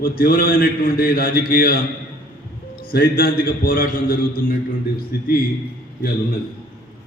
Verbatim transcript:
ఓ తీవ్రమైనటువంటి రాజకీయ సైద్ధాంతిక పోరాటం జరుగుతున్నటువంటి స్థితి ఇవాళ ఉన్నది.